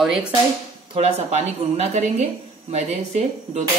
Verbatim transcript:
और एक साइड थोड़ा सा पानी गुनगुना करेंगे, मैदे से डो